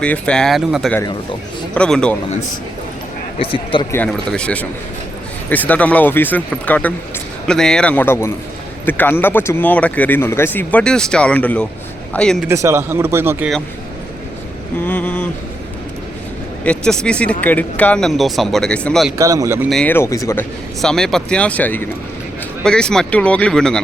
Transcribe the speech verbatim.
ഈ ഫാനും അങ്ങനത്തെ കാര്യങ്ങൾ കേട്ടോ. ഇവിടെ വിൻഡോ ഓർണമെൻറ്റ്സ്. ഏസ് ഇത്രയൊക്കെയാണ് ഇവിടുത്തെ വിശേഷം. ഏസ് ഇതായിട്ട് നമ്മളെ ഓഫീസ് ഫ്ലിപ്കാർട്ട്. നമ്മൾ നേരെ അങ്ങോട്ടാണ് പോകുന്നത്. ഇത് കണ്ടപ്പോൾ ചുമ്മാ അവിടെ കയറിയെന്നുള്ളൂ. കഴിച്ച് ഇവിടെ ഒരു സ്റ്റാളുണ്ടല്ലോ. ആ എന്തിൻ്റെ സ്റ്റാളാണ്? അങ്ങോട്ട് പോയി നോക്കിയേക്കാം. എച്ച് എസ് ബി സിൻ്റെ ക്രെഡിറ്റ് കാർഡിന് എന്തോ സംഭവം കഴിച്ച് നമ്മൾ തൽക്കാലം മൂലം നമ്മൾ നേരെ ഓഫീസിൽ കോട്ടെ. സമയം അത്യാവശ്യമായിരിക്കണം. അപ്പോൾ കഴിച്ച് മറ്റു വ്ളോഗിൽ വീണ്ടും കാണാം.